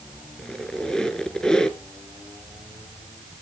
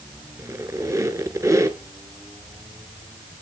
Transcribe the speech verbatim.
(no speech)